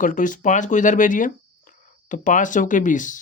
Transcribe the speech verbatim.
equal to इस पाँच को इधर भेजिए तो पाँच चौके बीस,